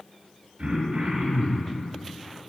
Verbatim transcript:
(no speech)